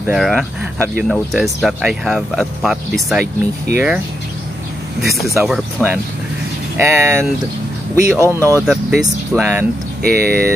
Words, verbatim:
Vera, have you noticed that I have a pot beside me here? This is our plant. And we all know that this plant is